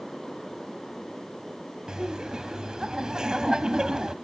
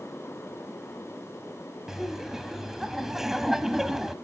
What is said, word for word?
(no speech)